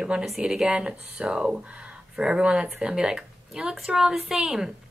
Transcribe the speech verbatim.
I want to see it again. So for everyone that's gonna be like, your looks are all the same,